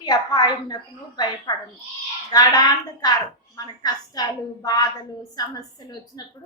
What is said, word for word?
అపాయమునకును భయపడను. గాఢాంధకారం మన కష్టాలు బాధలు సమస్యలు వచ్చినప్పుడు